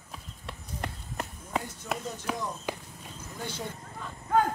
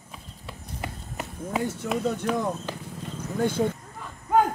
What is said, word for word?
उन्नीस चौदह छः उन्नीस